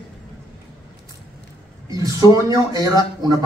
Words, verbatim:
Il sogno era una